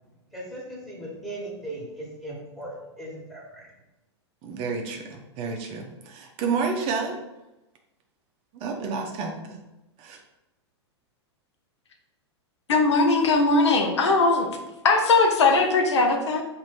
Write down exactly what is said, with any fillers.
Consistency with anything is important, isn't that right? Very true. Very true. Good morning, Shelly. Oh, we lost contact. Good morning. Good morning. Oh, I'm so excited for Tabitha.